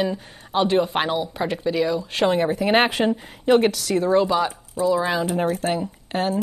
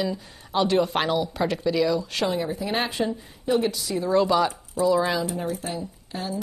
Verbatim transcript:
And I'll do a final project video showing everything in action. You'll get to see the robot roll around and everything. And